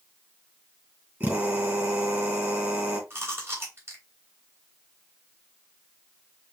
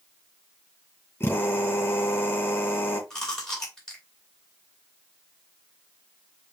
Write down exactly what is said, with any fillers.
(no speech)